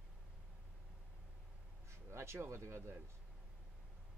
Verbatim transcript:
О чем вы догадались?